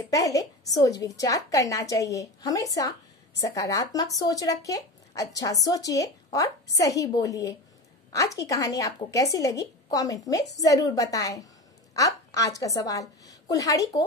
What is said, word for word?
पहले सोच विचार करना चाहिए। हमेशा सकारात्मक सोच रखें, अच्छा सोचिए और सही बोलिए। आज की कहानी आपको कैसी लगी कमेंट में जरूर बताएं। अब आज का सवाल, कुल्हाड़ी को